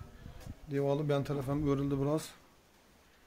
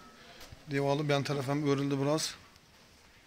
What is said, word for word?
Devalı, ben tarafım örüldü biraz.